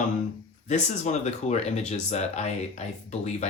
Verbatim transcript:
Um, this is one of the cooler images that I, I believe I